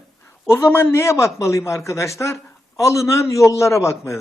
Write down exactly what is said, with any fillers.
O zaman neye bakmalıyım arkadaşlar? Alınan yollara bakmalıyım.